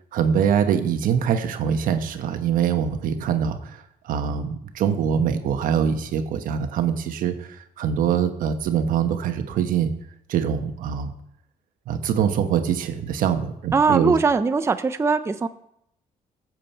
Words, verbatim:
很悲哀的已经开始成为现实了。因为我们可以看到，啊，中国、美国还有一些国家呢，他们其实很多呃资本方都开始推进这种啊啊自动送货机器人的项目，然后会啊，有一些路上有那种小车车给送